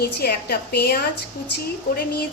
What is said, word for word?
নিয়েছি একটা পেঁয়াজ কুচি করে নিয়ে